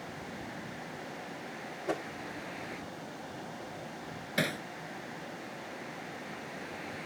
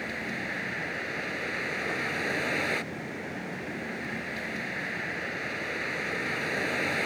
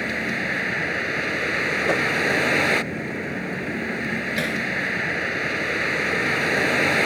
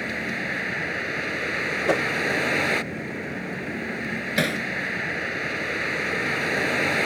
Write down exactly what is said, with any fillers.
(no speech)